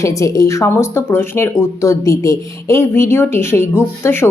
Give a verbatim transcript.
এসেছে এই সমস্ত প্রশ্নের উত্তর দিতে। এই ভিডিওটি সেই গুপ্ত